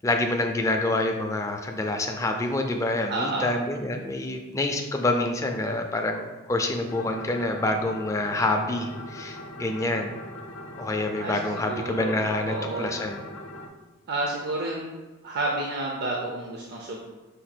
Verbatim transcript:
Lagi mo ng ginagawa yung mga kadalasang hobby mo, 'di ba, yan me time, Oo. ganyan. May naisip ka ba minsan na parang or sinubukan ka na bagong, ah, hobby, ganyan? O kaya may Ah, bagong hobby ka ba siguro na oo. natuklasan? Ah, siguro yung hobby na bago kong gustong sub